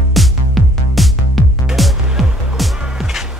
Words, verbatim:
(no speech)